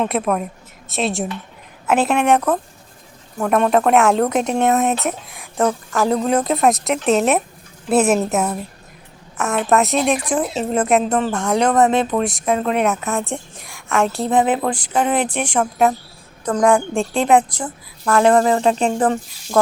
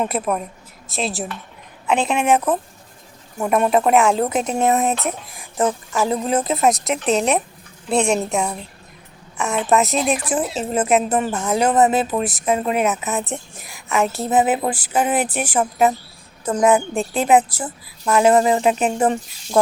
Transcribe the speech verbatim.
মুখে পড়ে সেই জন্য। আর এখানে দেখো মোটা মোটা করে আলু কেটে নেওয়া হয়েছে, তো আলুগুলোকে ফার্স্টে তেলে ভেজে নিতে হবে। আর পাশেই দেখছো এগুলোকে একদম ভালোভাবে পরিষ্কার করে রাখা আছে। আর কিভাবে পরিষ্কার হয়েছে সবটা তোমরা দেখতেই পাচ্ছ। ভালোভাবে ওটাকে একদম